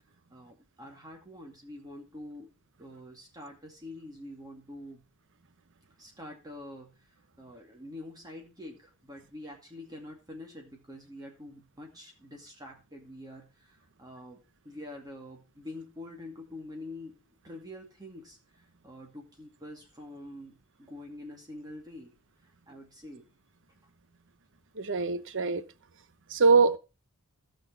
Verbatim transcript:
uh, our heart wants. We want to uh, start a series, we want to start a, uh new sidekick, but we actually cannot finish it because we are too much distracted. We are uh, we are uh, being pulled into too many trivial things uh, to keep us from going in a single way, I would say. Right, right. So